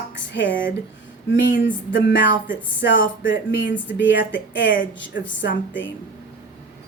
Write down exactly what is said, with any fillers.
hawk's head means the mouth itself, but it means to be at the edge of something.